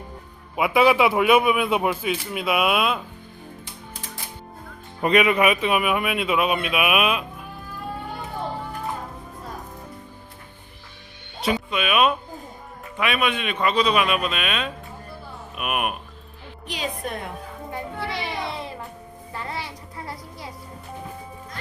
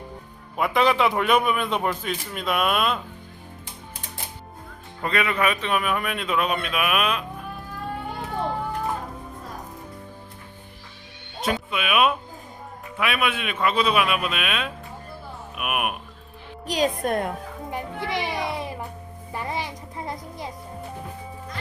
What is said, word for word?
왔다갔다 돌려보면서 볼 수 있습니다. 고개를 가요등하면 화면이 돌아갑니다. 증거요? 타임머신이 과거도 가나보네. 어. 신기했어요. 만지레 막 날아다니는 차 타서 신기했어요.